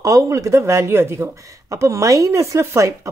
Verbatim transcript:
அவங்களுக்கு தான் வேல்யூ அதிகம். அப்போ மைனஸில் ஃபைவ்